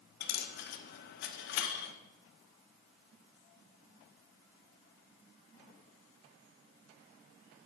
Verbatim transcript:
(no speech)